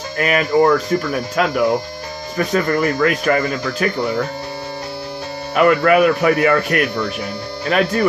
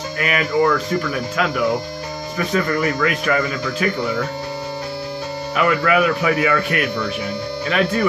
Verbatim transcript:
and or Super Nintendo, specifically Race Driving in particular, I would rather play the arcade version. And I do